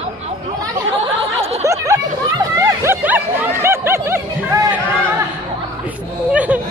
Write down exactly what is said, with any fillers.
เอาเอา